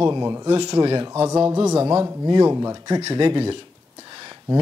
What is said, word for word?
hormonu östrojen azaldığı zaman miyomlar küçülebilir.